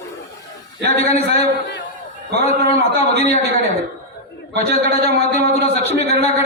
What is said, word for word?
या ठिकाणी साहेब बऱ्याच प्रमाणात माता भगिनी या ठिकाणी आहेत. बचत गटाच्या माध्यमातून सक्षमीकरणाकडे